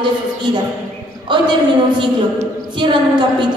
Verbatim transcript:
de sus vidas. Hoy termina un ciclo, cierran un capítulo.